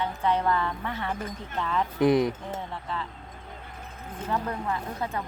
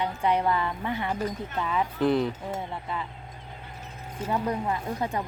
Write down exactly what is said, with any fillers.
ตั้งใจว่ามาหาเบิ่งพิกัดเออแล้วก็สิมาเบิ่งว่าเออเขาจะ